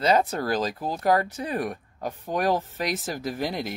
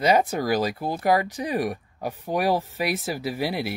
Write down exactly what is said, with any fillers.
That's a really cool card too. A foil Face of Divinity.